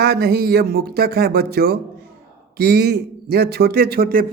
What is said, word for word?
नहीं, ये मुक्तक है बच्चों कि यह छोटे छोटे